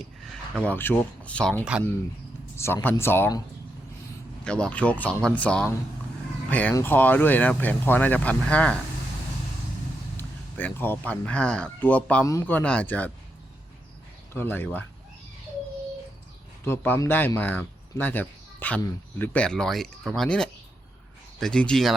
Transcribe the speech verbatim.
กระบอกโชคสองพันสองพันสองกระบอกโชคสองพันสองแผงคอด้วยนะแผงคอน่าจะพันห้าแผงคอพันห้าตัวปั๊มก็น่าจะเท่าไหร่วะตัวปั๊มได้มาน่าจะพันหรือแปดร้อยประมาณนี้แหละแต่จริงๆอะไร